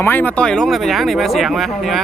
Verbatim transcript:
ไม้มาต่อยลงเลยไปยังนี่แม่เสียงไหมนี่ไหม